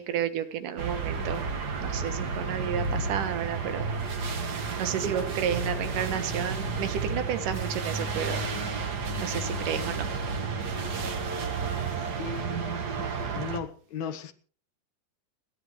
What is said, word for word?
creo yo que en algún momento, no sé si fue una vida pasada, ¿verdad? Pero no sé si vos crees en la reencarnación. Me dijiste que no pensás mucho en eso, pero no sé si crees o no. No, no sé.